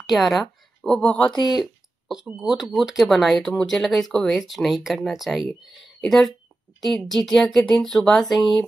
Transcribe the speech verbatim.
ग्यारह वो बहुत ही उसको गूंथ गूंथ के बनाई, तो मुझे लगा इसको वेस्ट नहीं करना चाहिए। इधर जितिया के दिन सुबह से ही